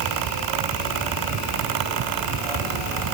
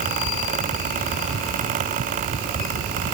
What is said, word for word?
(no speech)